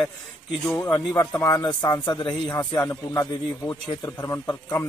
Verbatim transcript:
कि जो निवर्तमान सांसद रही यहाँ से अन्नपूर्णा देवी, वो क्षेत्र भ्रमण पर कम